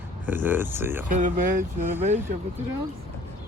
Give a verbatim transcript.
Це я. Що робить, що робить, що потерявся?